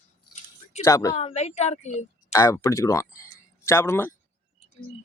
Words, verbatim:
சாப்பிடு. வெயிட்டா இருக்கு. பிடிச்சிக்கிடுவான். சாப்பிடுமா.